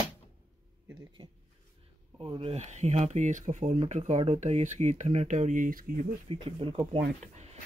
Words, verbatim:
ये देखिए। और यहाँ पे ये इसका फोर मीटर कार्ड होता है, ये इसकी इथरनेट है और ये इसकी यूएसबी केबल का पॉइंट